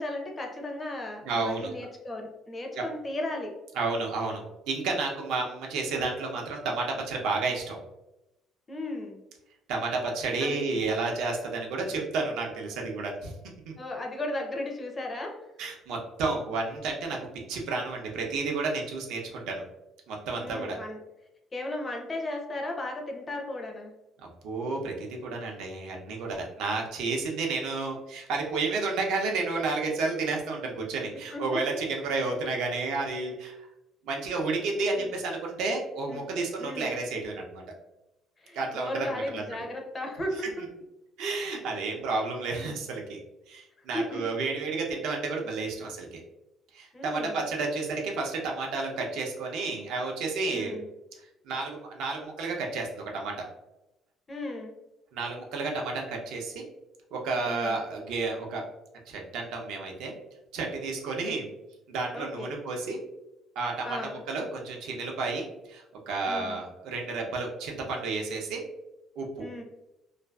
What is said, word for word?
చాలంటే ఖచ్చితంగా అవన్నీ అవును. నేర్చుకోవాలి. చెప్ నేర్చుకొని తీరాలి. అవును. అవును. ఇంకా నాకు మా అమ్మ చేసే దాంట్లో మాత్రం టమాటా పచ్చడి బాగా ఇష్టం. హ్మ్. టమాటా పచ్చడి అది ఎలా చేస్తదని కూడా చెప్తాను. నాకు తెలుసది గూడా. ఓహ్! అది గూడా దగ్గరుండి చూసారా? మొత్తం వంటంటే నాకు పిచ్చి ప్రాణం అండి. ప్రతీది గూడా నేను చూసి నేర్చుకుంటాను. మొత్తం అంతా హ్మ్. గూడా. వన్ కేవలం వంటే చేస్తారా? బాగా తింటారు కూడానా? అబ్బో! ప్రతీది కూడానండి. అన్నీ గూడా. నాకు చేసింది నేను అది పొయ్యి మీద ఉండంగానే నేను నాలుగు, ఐదు సార్లు తినేస్తా ఉంటాను కూర్చొని. ఒకవేళ చికెన్ ఫ్రై అవుతున్నా గాని, అది మంచిగా ఉడికింది అని జెప్పేసి అనుకుంటే, ఒక హ్మ్. ముక్క తీసుకొని నోట్లో హ్మ్. ఎగరేసేయటమేననమాట. అట్లా నోరు ఉంటదనమాట కాలిద్ది నాతోటి. జాగ్రత్త. అదేం ప్రాబ్లమ్ లేదు అస్సలకి. నాకు వేడి వేడిగా తింటం అంటే కూడా భలే ఇష్టం అసలకి. టమాటా హ్మ్. పచ్చడొచ్చేసరికి ఫస్ట్ టమాటాలు కట్ చేసుకొని, అవొచ్చేసి హ్మ్. నాలుగు మ నాలుగు ముక్కలుగా కట్ చేస్తది ఒక టమాటా. హ్మ్. నాలుగు ముక్కలుగా టమాటాని కట్ చేసి, ఒక హ్మ్. గే ఒక చెట్టంటాం మేమైతే. చట్టి తీసుకొని దాంట్లో ఓకే. నూనె పోసి, ఆ టమాటా ఆ! ముక్కలు, కొంచెం చిన్నులపాయి, ఒక హ్మ్. రెండు రెబ్బలు చింతపండు యేసేసి, ఉప్పు. హ్మ్.